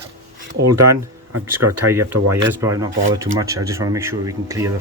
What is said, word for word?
all done. I've just got to tidy up the wires, but I'm not bothered too much. I just want to make sure we can clear the